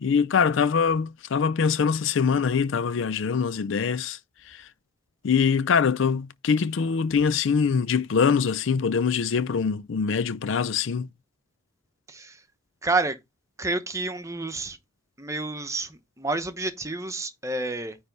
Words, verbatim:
E, cara, eu tava, tava pensando essa semana aí, tava viajando, umas ideias. E, cara, eu tô, o que que tu tem, assim, de planos, assim, podemos dizer, para um, um médio prazo, assim? Cara, creio que um dos meus maiores objetivos é